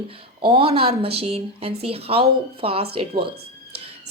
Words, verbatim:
on our machine and see how fast it works.